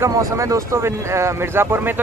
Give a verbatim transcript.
का मौसम है दोस्तों मिर्ज़ापुर में। तो